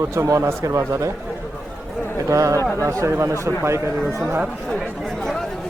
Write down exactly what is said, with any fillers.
হচ্ছে মন আজকের বাজারে, এটা রাজশাহী বানেশ্বর পাইকারি রসুন হাট।